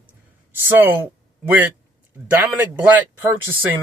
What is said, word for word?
So with Dominic Black purchasing